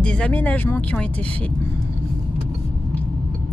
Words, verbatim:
des aménagements qui ont été faits.